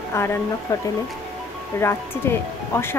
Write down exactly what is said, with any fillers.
আরণ্যক হোটেলে রাত্রিরে অসাধারণ